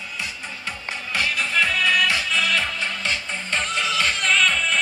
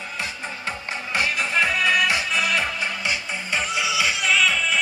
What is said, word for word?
(no speech)